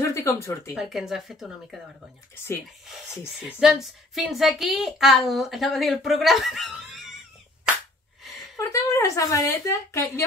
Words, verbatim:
Surti com surti. Perquè ens ha fet una mica de vergonya. Sí, sí, sí. Doncs fins aquí el, anava a dir el programa. Portem una setmaneta que jo